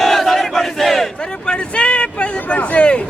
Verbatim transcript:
ಸರಿಪಡಿಸಿ ಸರಿಪಡಿಸಿ ಸರಿಪಡಿಸಿ